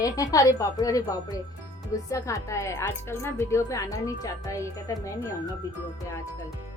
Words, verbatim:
अरे बाप रे, अरे बाप रे, गुस्सा खाता है आजकल ना, वीडियो पे आना नहीं चाहता है, ये कहता है मैं नहीं आऊंगा वीडियो पे आजकल।